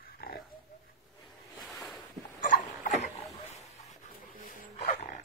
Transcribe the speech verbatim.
(no speech)